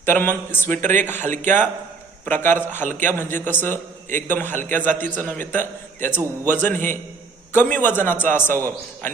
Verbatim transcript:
तर मग स्वेटर एक हलक्या प्रकार, हलक्या म्हणजे कसं एकदम हलक्या जातीचं नव्हे, तर त्याचं वजन हे कमी वजनाचं असावं आणि